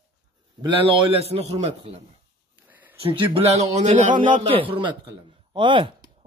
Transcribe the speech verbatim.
bilan oilasini hurmat qilaman. Chunki bularni onalarini ham hurmat qilaman. Oy.